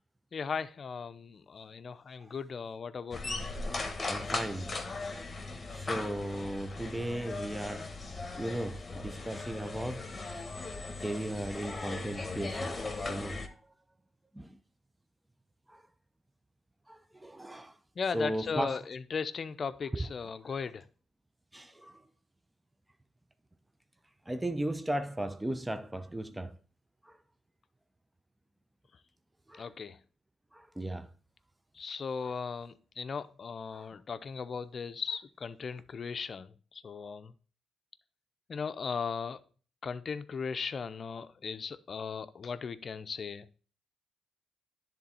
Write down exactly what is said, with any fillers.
Hey, hi. Um, uh, you know, I'm good. Uh, what about you? I'm fine. So today we are, you know, discussing about career in content creation. You know. Yeah, So that's uh, first, interesting topics. Uh, go ahead. I think you start first. You start first. You start. Okay. Yeah. So, um, you know, uh, talking about this content creation. So, um, you know, uh, content creation uh, is uh, what we can say.